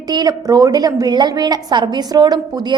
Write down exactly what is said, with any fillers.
ത്തിയിലും റോഡിലും വിള്ളൽ വീണ് സർവീസ് റോഡും പുതിയ